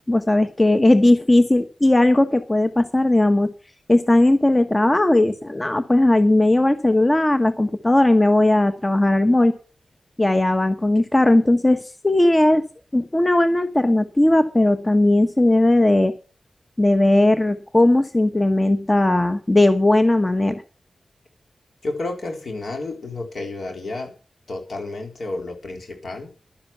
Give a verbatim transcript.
Vos sabes que es difícil y algo que puede pasar, digamos, están en teletrabajo y dicen, no, pues ahí me llevo el celular, la computadora y me voy a trabajar al mall. Y allá van con el carro. Entonces sí es una buena alternativa, pero también se debe de, de ver cómo se implementa de buena manera. Yo creo que al final lo que ayudaría totalmente o lo principal